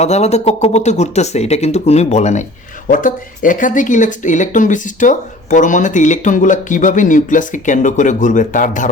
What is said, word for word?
আলাদা আলাদা কক্ষপথে ঘুরতেছে এটা কিন্তু কোনোই বলে নাই। অর্থাৎ একাধিক ইলেকট্রন বিশিষ্ট পরমাণুতে ইলেকট্রনগুলো কীভাবে নিউক্লিয়াসকে কেন্দ্র করে ঘুরবে তার ধারণা